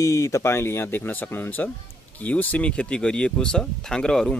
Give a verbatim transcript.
तपाईले यहाँ देख्न सक्नुहुन्छ घिउ सिमी खेती गरिएको छ। थाङ्ग्रोहरू